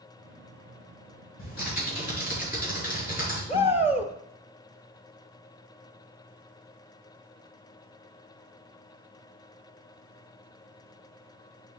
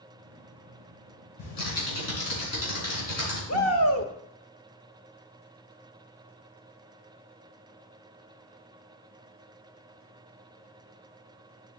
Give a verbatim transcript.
(no speech)